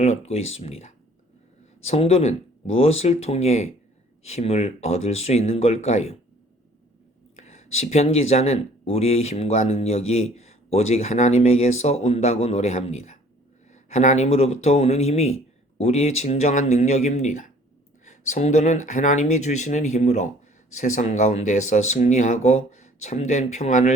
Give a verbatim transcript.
얻고 있습니다. 성도는 무엇을 통해 힘을 얻을 수 있는 걸까요? 시편 기자는 우리의 힘과 능력이 오직 하나님에게서 온다고 노래합니다. 하나님으로부터 오는 힘이 우리의 진정한 능력입니다. 성도는 하나님이 주시는 힘으로 세상 가운데에서 승리하고 참된 평안을